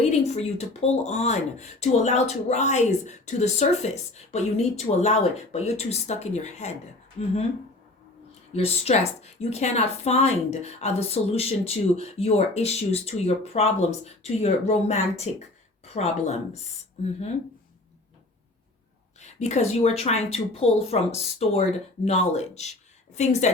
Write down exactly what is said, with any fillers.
waiting for you to pull on, to allow to rise to the surface, but you need to allow it, but you're too stuck in your head. Mm-hmm. You're stressed. You cannot find uh, the solution to your issues, to your problems, to your romantic problems. Mm-hmm. Because you are trying to pull from stored knowledge, things that